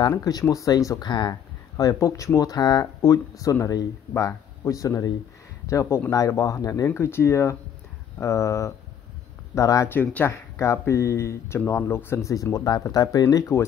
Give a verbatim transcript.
นั้นคือชมูเซนสุขาเขาจะปกชมูทาอุสุนารีบ่าอุสุนารีเจ้าปกมันได้ระบอเนี่ยนี่คือเชียดาราเชิงจ้ากาปีจำนวนลูกสันสีสมุดได้แต่ปีนี้กู